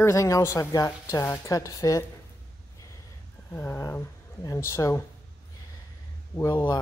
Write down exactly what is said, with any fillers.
Everything else I've got uh, cut to fit, um, and so we'll uh,